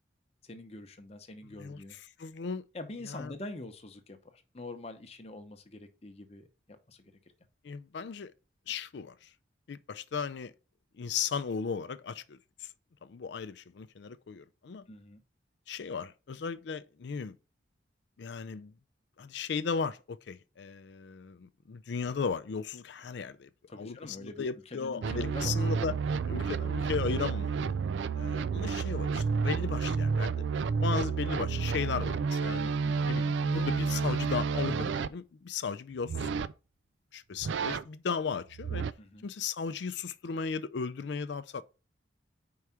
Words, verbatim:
Senin görüşünden, senin gördüğün. Yolsuzluğun Ya, bir insan yani neden yolsuzluk yapar? Normal işini olması gerektiği gibi yapması gerekirken. Eee, bence şu var. İlk başta, hani, insanoğlu olarak açgözlüyüz. Tamam, bu ayrı bir şey. Bunu kenara koyuyorum ama Hı hı. şey var, özellikle ne bileyim, yani, hadi şeyde var, okay, emm, dünyada da var. Yolsuzluk her yerde yapılıyor. Tabii canım, Avrupa'sında öyle da bir ülkeden yapıyor, ülkeye fark Amerika'sında etmez. da ülkeden ülkeye ayıramam onu. Eee, ama şey var, işte, belli başlı yerlerde bazı belli başlı şeyler var mesela. Ne bileyim, burada bir savcı daha Avrupa'da diyelim, bir savcı bir yolsuzluk şüphesiyle, işte, bir dava açıyor ve Hı hı. kimse savcıyı susturmaya ya da öldürmeye ya da hapse at